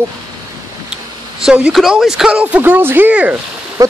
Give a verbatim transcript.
So you could always cut off a girl's hair, but